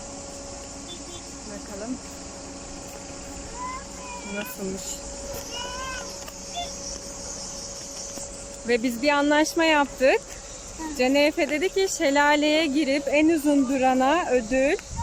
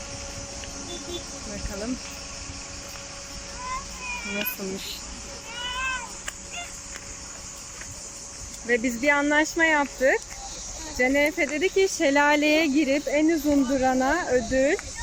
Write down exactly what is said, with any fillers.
Bakalım nasılmış. Ve biz bir anlaşma yaptık. Caner Efe dedi ki şelaleye girip en uzun durana ödül